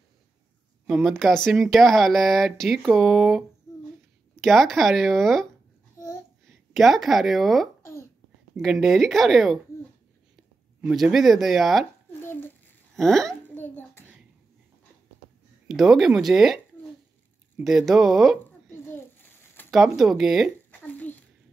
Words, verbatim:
मोहम्मद कासिम क्या हाल है? ठीक हो? क्या खा रहे हो? क्या खा रहे हो? गंडेरी खा रहे हो? मुझे भी दे दो यार। हाँ, दोगे मुझे? दे दो। कब दोगे?